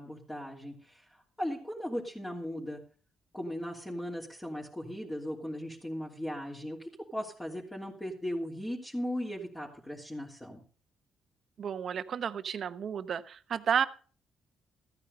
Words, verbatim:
abordagem. Olha, e quando a rotina muda, como nas semanas que são mais corridas ou quando a gente tem uma viagem, o que que eu posso fazer para não perder o ritmo e evitar a procrastinação? Bom, olha, quando a rotina muda, adapte